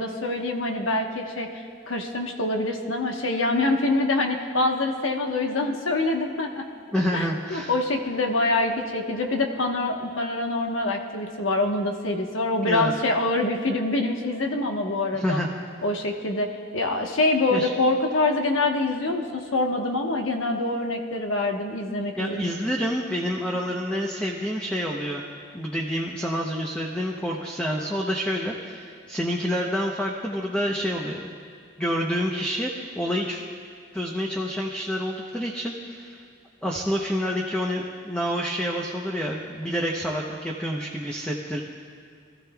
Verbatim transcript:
söyleyeyim, hani belki şey karıştırmış da olabilirsin ama şey Yamyam filmi de hani bazıları sevmez, o yüzden söyledim. O şekilde bayağı ilgi çekici. Bir de Panor Paranormal Activity var, onun da serisi var. O biraz evet. şey ağır bir film, benim için izledim ama bu arada o şekilde. Ya şey bu arada korku tarzı genelde izliyor musun? Sormadım ama genelde o örnekleri verdim izlemek için. Ya izlerim. Benim aralarında en sevdiğim şey oluyor. Bu dediğim, sana az önce söylediğim korku seansı. O da şöyle. Seninkilerden farklı burada şey oluyor. Gördüğüm kişi olayı çözmeye çalışan kişiler oldukları için aslında o filmlerdeki o nahoş şey havası olur ya, bilerek salaklık yapıyormuş gibi hissettir